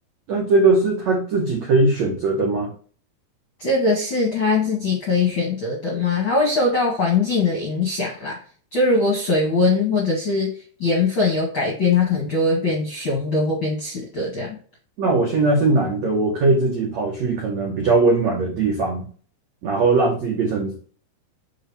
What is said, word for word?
但这个是他自己可以选择的吗？这个是他自己可以选择的吗？它会受到环境的影响啦。就如果水温或者是盐分有改变，它可能就会变雄的或变雌的这样。那我现在是男的，我可以自己跑去可能比较温暖的地方，然后让自己变成